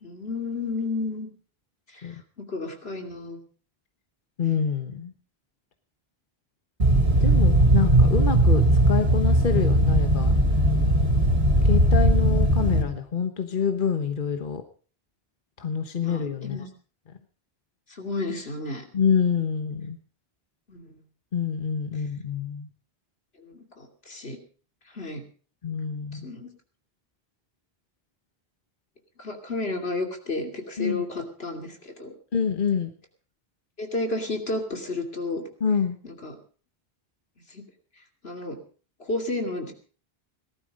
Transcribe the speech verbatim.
うーん。奥が深いな。うん。でもなんかうまく使いこなせるようになれば、携帯のカメラでほんと十分いろいろ楽しめるよね。すごいですよね。うん。うんうんうんうん。なんか私、はい。うん。かカメラが良くてピクセルを買ったんですけど、うんうん。携帯がヒートアップすると、うん。なんか、あの、高性能